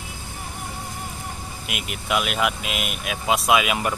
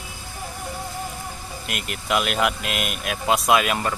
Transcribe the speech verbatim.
Nih kita lihat nih eh, pasar yang ber